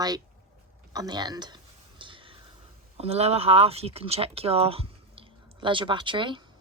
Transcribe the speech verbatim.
light on the end. On the lower half you can check your leisure battery